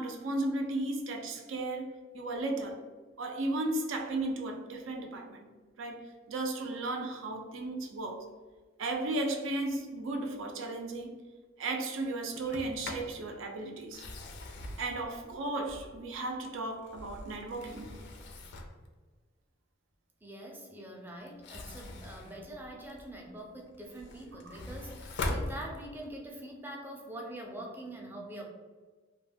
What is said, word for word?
responsibilities that scare you a little, or even stepping into a different department, right? Just to learn how things work. Every experience, good for challenging, adds to your story and shapes your abilities. And of course, we have to talk about networking. Yes, you're right. It's a, uh better idea to network with different people because with that we can get a feedback of what we are working and how we are